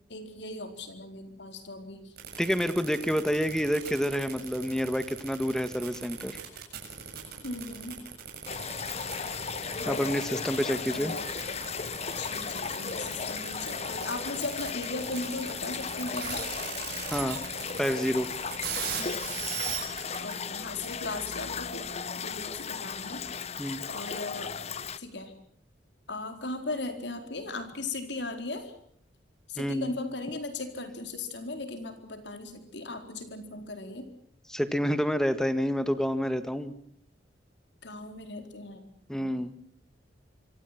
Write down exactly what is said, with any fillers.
एक यही ऑप्शन है मेरे पास तो अभी। ठीक है, मेरे को देख के बताइए कि इधर किधर है, मतलब नियर बाय कितना दूर है सर्विस सेंटर। आप अपने सिस्टम पे चेक कीजिए। आप मुझे अपना एरिया पिन कोड बता सकते हैं? हाँ, फाइव ज़ीरो। ठीक है, कहाँ पर रहते हैं आप? ये आपकी सिटी आ रही है? सिटी कंफर्म करेंगे? मैं चेक करती हूँ सिस्टम में, लेकिन मैं आपको बता नहीं सकती, आप मुझे कंफर्म कराइए। सिटी में तो मैं रहता ही नहीं, मैं तो गांव में रहता हूँ। गांव में रहते हैं? हम्म